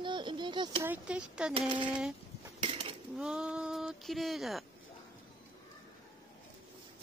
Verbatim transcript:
の梅が咲いてきたね。うわー、綺麗だ。